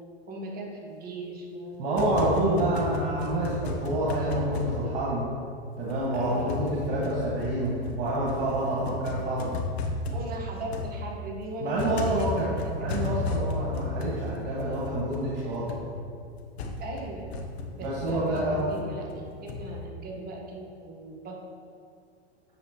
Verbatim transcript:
أمي كانت في الجيش و... ما هو على طول بقى عمل استطلاع هي موجودة في الحرب، تمام، وعلى طول في ثلاثة وسبعين وعمل فيها وطن وكان حرب. أمي حضرت الحرب دي ولا؟ مع إنه أصلا هو كان مع إنه أصلا هو ما حاربش على الجبل، هو كان جندي شاطر. أيوه بس هو بقى